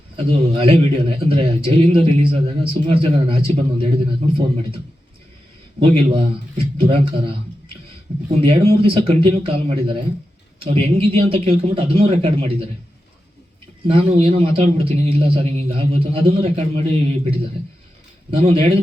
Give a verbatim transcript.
ಅದು ಹಳೆ ವಿಡಿಯೋನೇ, ಅಂದರೆ ಜೈಲಿಂದ ರಿಲೀಸ್ ಆದಾಗ ಸುಮಾರು ಜನ ನಾನು ಆಚೆ ಬಂದು ಒಂದು ಎರಡು ದಿನ ಆದ್ಮೇಲೆ ಫೋನ್ ಮಾಡಿದ್ರು, ಹೋಗಿಲ್ವಾ ಎಷ್ಟು ದುರಾಂಕಾರ. ಒಂದು ಎರಡು ಮೂರು ದಿವಸ ಕಂಟಿನ್ಯೂ ಕಾಲ್ ಮಾಡಿದ್ದಾರೆ. ಅವ್ರು ಹೆಂಗಿದೆಯಾ ಅಂತ ಕೇಳ್ಕೊಂಬಿಟ್ಟು ಅದನ್ನೂ ರೆಕಾರ್ಡ್ ಮಾಡಿದ್ದಾರೆ. ನಾನು ಏನೋ ಮಾತಾಡ್ಬಿಡ್ತೀನಿ, ಇಲ್ಲ ಸರ್ ಹಿಂಗೆ ಹಿಂಗೆ ಆಗೋಯ್ತು, ಅದನ್ನು ರೆಕಾರ್ಡ್ ಮಾಡಿ ಬಿಟ್ಟಿದ್ದಾರೆ. ನಾನು ಒಂದು ಎರಡು